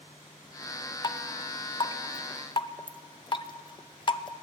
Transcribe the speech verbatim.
(no speech)